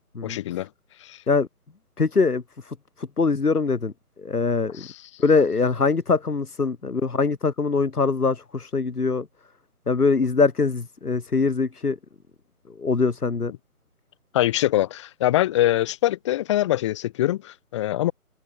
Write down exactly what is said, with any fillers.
Hı O hı. şekilde. Ya, peki fu fut futbol izliyorum dedin. Eee, böyle, yani, hangi takımlısın? Böyle, hangi takımın oyun tarzı daha çok hoşuna gidiyor? Ya, böyle, izlerken z eee, seyir zevki oluyor sende? Ha, yüksek olan. Ya, ben, eee, Süper Lig'de Fenerbahçe'yi destekliyorum, eee, ama